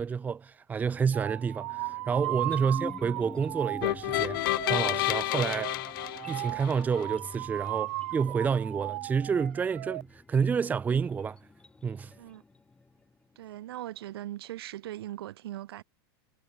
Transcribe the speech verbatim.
了之后啊，就很喜欢这地方。然后我那时候先回国工作了一段时间当老师，然后后来疫情开放之后我就辞职，然后又回到英国了。其实就是专业专，可能就是想回英国吧。嗯，嗯，对，那我觉得你确实对英国挺有感。